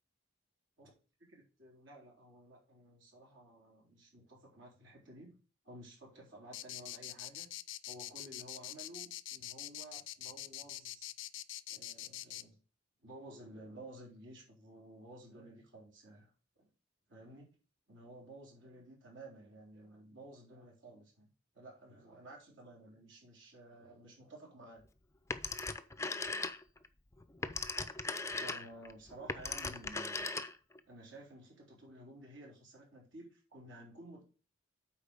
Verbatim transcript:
فكرة لا لا هو لا أنا الصراحة مش متفق معاك في الحتة دي. هو مش فكر في أبعاد تانية ولا أي حاجة. هو كل اللي هو عمله إن هو بوظ آه، بوظ ال- بوظ الجيش وبوظ الدنيا دي خالص يعني. فاهمني؟ إن هو بوظ الدنيا دي تماما يعني بوظ الدنيا دي خالص يعني. فلا أنا أنا عكسه تماما يعني مش مش آه، مش متفق معاه. آه، بصراحة يعني أنا شايف إن خطة تطوير الهجوم دي هي اللي خسرتنا كتير. كنا هنكون